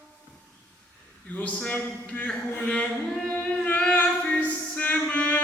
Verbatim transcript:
يسبح له